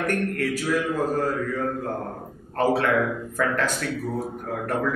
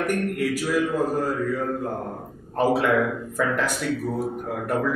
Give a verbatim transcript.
I think H O L was a real uh, outlier, fantastic growth, uh, double